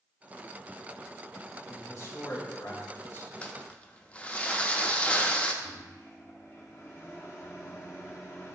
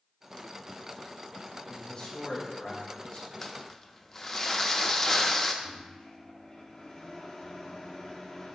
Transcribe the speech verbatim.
Historic records.